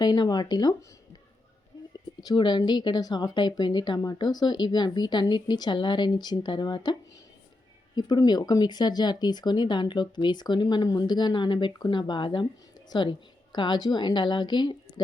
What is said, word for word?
అయిన వాటిలో చూడండి ఇక్కడ సాఫ్ట్ అయిపోయింది టమాటో. సో ఇవి వీటన్నిటిని చల్లారనిచ్చిన తర్వాత ఇప్పుడు ఒక మిక్సర్ జార్ తీసుకొని దాంట్లోకి వేసుకొని మనం ముందుగా నానబెట్టుకున్న బాదం సారీ కాజు అండ్ అలాగే